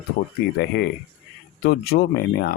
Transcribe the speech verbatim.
होती रहे। तो जो मैंने